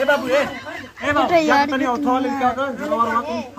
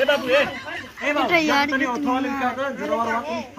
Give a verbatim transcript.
ए बाबू ए ए बाबू जब तनी उठवा ले क्या होता है जनावर